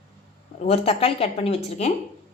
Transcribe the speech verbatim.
ஒரு தக்காளி கட் பண்ணி வச்சுருக்கேன்.